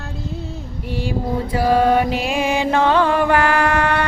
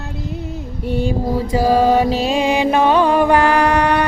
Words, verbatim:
મુજને નવા